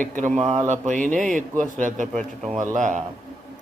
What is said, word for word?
కార్యక్రమాలపైనే ఎక్కువ శ్రద్ధ పెట్టడం వల్ల